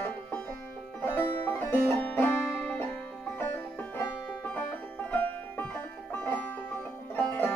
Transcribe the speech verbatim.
(no speech)